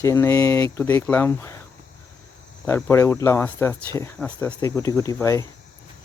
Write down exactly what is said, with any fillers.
ট্রেনে একটু দেখলাম, তারপরে উঠলাম আস্তে আস্তে আস্তে আস্তে গুটি গুটি পায়ে।